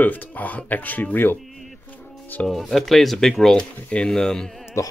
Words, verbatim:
are actually real. So that plays a big role in um, the